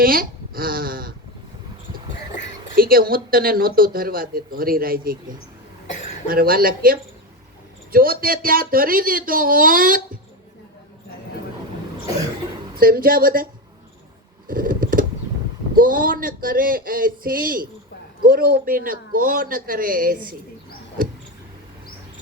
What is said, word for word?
હા ઈ કે હું તને નહોતો ધરવા દેતો. હરિરાયજી કે મારા વાલા કેમ? જો તે ત્યાં ધરી દીધો હોત. સમજા બધા? કોણ કરે એસી, ગુરુ બિન કોણ કરે એસી.